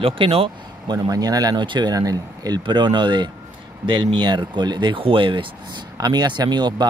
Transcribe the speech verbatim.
Los que no, bueno, mañana a la noche verán el, el prono de, del miércoles, del jueves. Amigas y amigos, va.